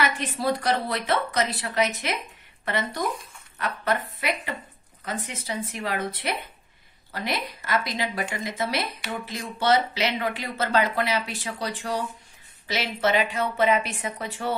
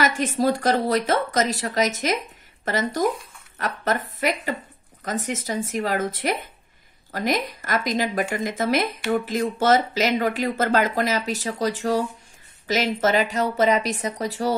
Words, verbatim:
આથી સ્મૂથ કરવું હોય તો કરી શકાય છે, પરંતુ આ પરફેક્ટ કન્સિસ્ટન્સી વાળું છે અને આ પીનટ બટરને તમે રોટલી ઉપર, પ્લેન રોટલી ઉપર બાળકોને આપી શકો છો, પ્લેન પરાઠા ઉપર આપી શકો છો.